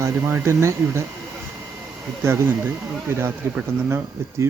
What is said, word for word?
കാര്യമായിട്ട് തന്നെ ഇവിടെ വൃത്തിയാക്കുന്നുണ്ട്. രാത്രി പെട്ടെന്ന് തന്നെ എത്തി